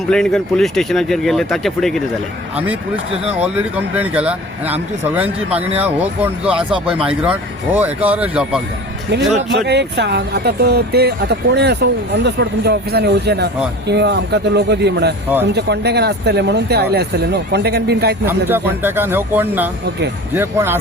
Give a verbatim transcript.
Complaint करून police स्टेशनाचेर गेले ताच्या फुडें कितें जालें? आमी पुलीस स्टेशनाक ऑलरेडी कंप्लेंट केला आनी आमची सगळ्यांची मागणी हो कोण जो आसा पळय मायग्रंट हो एका अरेस्ट जावपाक जाय. म्हाका एक सांग, आता तो ते आता कोणी असो ऑन द स्पॉट तुमच्या ऑफिसान येवचे ना किंवा आमकां तो लोगो दी म्हणून तुमच्या कॉन्टॅक्टान आसतले म्हणून ते आयले आसतले न्हू? कॉन्टॅक्टान बीन कांयच ना? आमच्या कॉन्टॅक्टान हो कोण ना. ओके, जे कोण